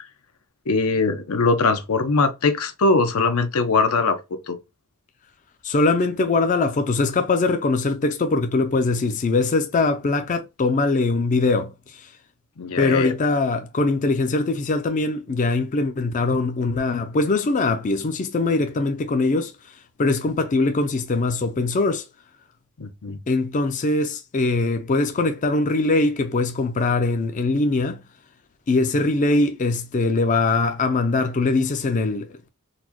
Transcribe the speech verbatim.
Eh, ¿lo transforma a texto o solamente guarda la foto? Solamente guarda la foto, o sea, es capaz de reconocer texto porque tú le puedes decir, si ves esta placa, tómale un video. Ya, Pero ya, ya. ahorita con inteligencia artificial también ya implementaron una, pues no es una A P I, es un sistema directamente con ellos, pero es compatible con sistemas open source. Ujú. Entonces, eh, puedes conectar un relay que puedes comprar en, en línea y ese relay este, le va a mandar, tú le dices en el,